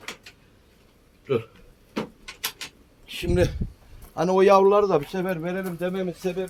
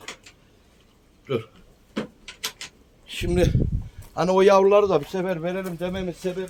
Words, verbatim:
Dur. Şimdi hani o yavruları da bir sefer verelim dememin sebebi